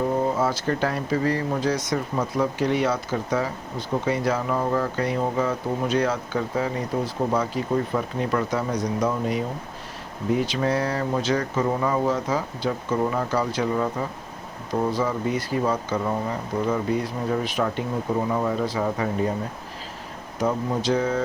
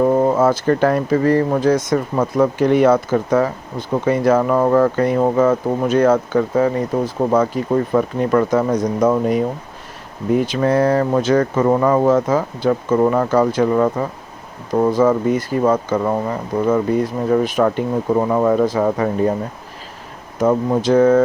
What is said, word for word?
तो आज के टाइम पे भी मुझे सिर्फ मतलब के लिए याद करता है। उसको कहीं जाना होगा, कहीं होगा तो मुझे याद करता है, नहीं तो उसको बाकी कोई फ़र्क नहीं पड़ता मैं ज़िंदा हूँ नहीं हूँ। बीच में मुझे कोरोना हुआ था, जब कोरोना काल चल रहा था, दो हज़ार बीस की बात कर रहा हूँ मैं। दो हज़ार बीस में जब स्टार्टिंग में कोरोना वायरस आया था इंडिया में, तब मुझे